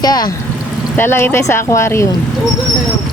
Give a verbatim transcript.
Ka, lalagay tayo sa aquarium.